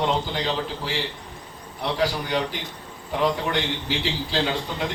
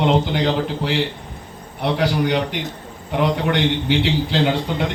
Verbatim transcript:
అవుతున్నాయి కాబట్టి పోయే అవకాశం ఉంది కాబట్టి తర్వాత కూడా ఈ మీటింగ్ ఇట్లే నడుస్తుంటుంది.